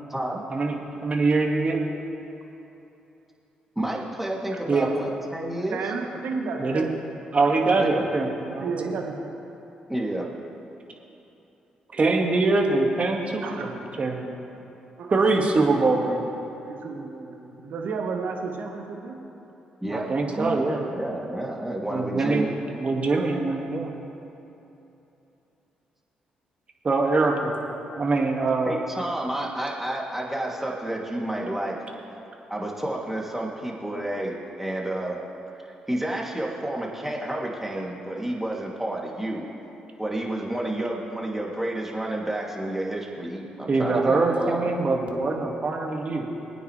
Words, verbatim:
Uh, how many how many years did you get? Mike played, I think, about yeah. what, ten years? ten? I think he got ten. Oh, he got it. Okay. Yeah, he got it. Yeah. ten years and ten Super Bowls. ten. Three Super Bowls. Does he have a national championship? Yeah. I think so, yeah. Yeah, yeah. I won with Jimmy. With Jimmy, yeah. So, Eric, I mean, uh... Hey, Tom, I, I, I got something that you might like. I was talking to some people today, and uh, he's actually a former Hurricane, but he wasn't part of you. But he was one of your one of your greatest running backs in your history. I'm he's a Hurricane, but he wasn't part of you.